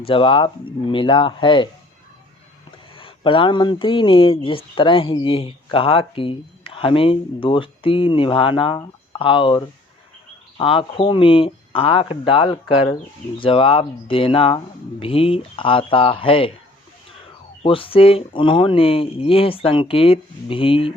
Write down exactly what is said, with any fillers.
जवाब मिला है। प्रधानमंत्री ने जिस तरह ये कहा कि हमें दोस्ती निभाना और आँखों में आँख डालकर जवाब देना भी आता है, उससे उन्होंने यह संकेत भी